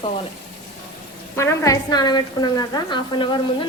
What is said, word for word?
మనం రైస్ నానబెట్టుకున్నాం కదా half an hour ముందు